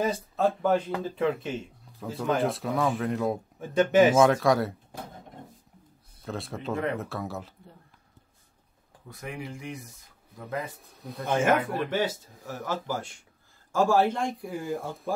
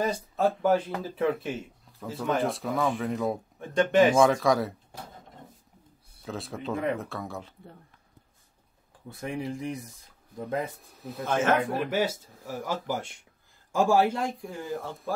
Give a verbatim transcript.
Best Atbash in the Turkey. Să înțelegeți că n-am venit la un oarecare crescător de Kangal. Da. Hussein Ildiz, the best. I have the best uh, Atbash. Aber I like uh, Atbash.